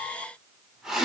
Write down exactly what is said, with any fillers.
(no speech)